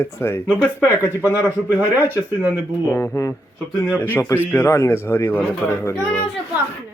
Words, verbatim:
Цей. Ну безпека, типа, наразі, щоб і гаряче сильно не було. Угу. Щоб ти не опікся і... щоб і спіраль не згоріла, ну, не перегоріла. Воно вже пахне.